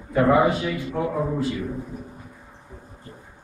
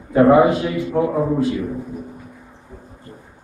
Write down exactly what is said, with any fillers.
Товарищи экспо оружия.